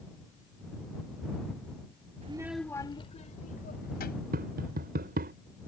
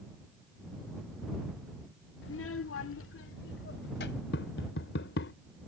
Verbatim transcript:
No one, because